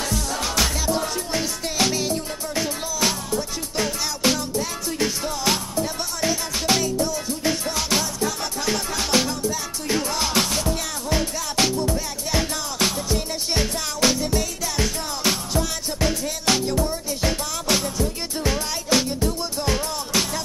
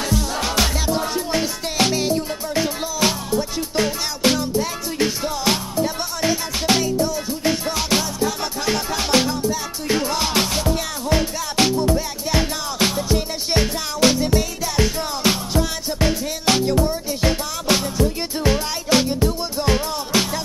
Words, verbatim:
Now don't you understand, man, universal law? What you throw out, come back to you, star. Never underestimate those who you scar, cause comma, comma, comma, come back to you hard. You can't hold God, people back that long. The chain of shaitan wasn't made that strong. Trying to pretend like your word is your bomb, but until you do right, all you do will go wrong.